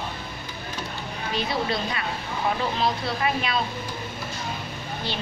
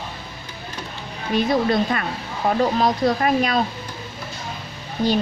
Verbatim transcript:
Ví dụ đường thẳng có độ mau thưa khác nhau. Nhìn